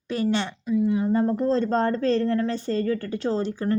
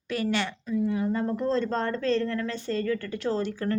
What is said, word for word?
പിന്നെ ഉം നമുക്ക് ഒരുപാട് പേര് ഇങ്ങനെ മെസ്സേജ് ഇട്ടിട്ട് ചോദിക്കുന്നുണ്ട്.